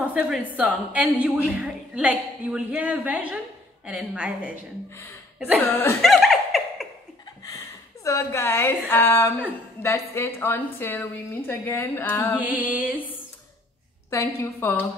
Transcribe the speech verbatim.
Her favorite song, and you will like you will hear her version and then my version. So, so guys, um, that's it until we meet again. Um, yes. Thank you for